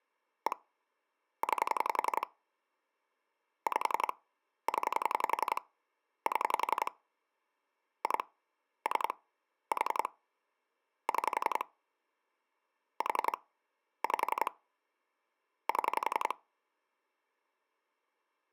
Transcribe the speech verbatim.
(no speech)